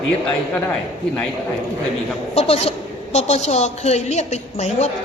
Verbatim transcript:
ดีเอสไอก็ได้ที่ไหนก็ได้ไม่เคยมีครับปปชปปชเคยเรียกไปหมายว่า